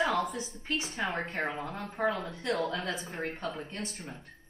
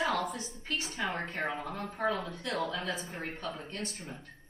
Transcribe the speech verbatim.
itself is the Peace Tower Carillon on Parliament Hill, and that's a very public instrument.